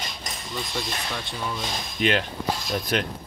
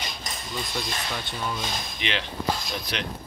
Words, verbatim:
Looks like it's touching already. Yeah, that's it.